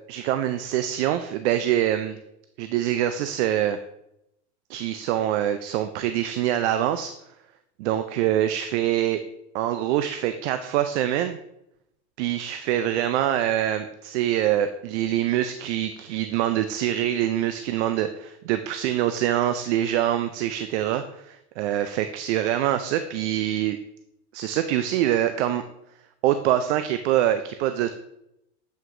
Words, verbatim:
j'ai comme une session, ben j'ai, euh, j'ai des exercices euh, qui sont, euh, qui sont prédéfinis à l'avance. Donc, euh, je fais, en gros, je fais quatre fois semaine. Puis je fais vraiment, euh, tu sais, euh, les, les muscles qui, qui demandent de tirer, les muscles qui demandent de, de pousser une autre séance, les jambes, tu sais, et cetera. Euh, fait que c'est vraiment ça. Puis c'est ça. Puis aussi, euh, comme autre passe-temps qui est pas, qui est pas de